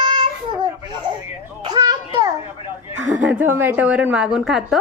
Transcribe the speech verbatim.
Tomato वरून मागून खातो.